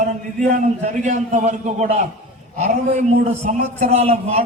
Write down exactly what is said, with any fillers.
నిర్యాణం జరిగేంత వరకు కూడా అరవై మూడు సంవత్సరాల